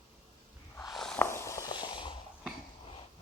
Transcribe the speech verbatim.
(no speech)